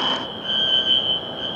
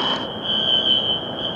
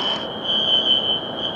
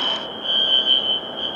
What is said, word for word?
(no speech)